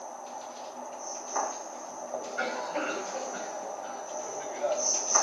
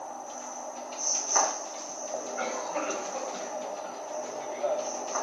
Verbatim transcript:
(no speech)